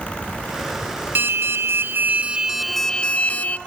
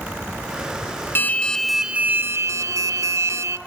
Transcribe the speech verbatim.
(no speech)